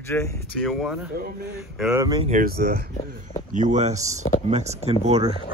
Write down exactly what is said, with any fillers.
J, Tijuana. You know what I mean? Here's the U S Mexican border.